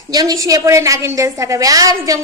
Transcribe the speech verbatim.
জঙ্গি শুয়ে পড়ে নাগিন ড্যান্স দেখাবে আর জঙ্গি